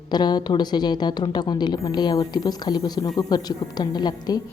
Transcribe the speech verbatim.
तर थोडंसं जे आहे ते हातरून टाकून दिलं. म्हणलं यावरती बस, खाली बसू नको, फरची खूप थंड लागते.